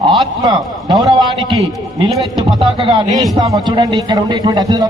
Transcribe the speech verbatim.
ఆత్మ గౌరవానికి నిలువెత్తు పతాకగా నిలుస్తామో చూడండి ఇక్కడ ఉండేటువంటి అతిథులు